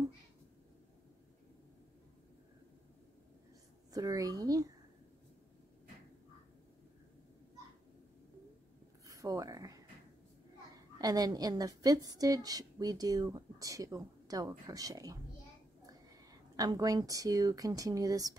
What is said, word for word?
three, four, and then in the fifth stitch we do two double crochet. I'm going to continue this